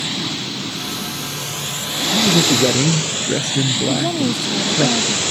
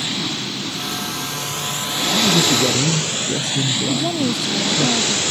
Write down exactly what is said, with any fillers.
This is Eddie, dressed in black.